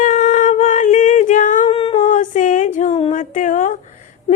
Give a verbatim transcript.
वाली जामों से झूमते हो।